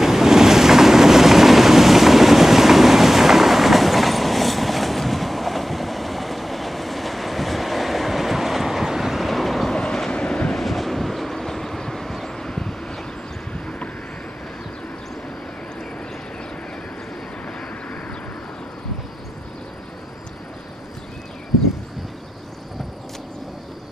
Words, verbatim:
(no speech)